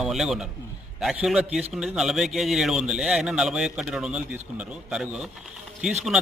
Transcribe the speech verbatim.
వల్లే కొన్నారు. యాక్చువల్గా తీసుకున్నది నలభై కేజీలు ఏడు వందలే, అయినా నలభై ఒకటి రెండు వందలు తీసుకున్నారు తరుగు. తీసుకున్న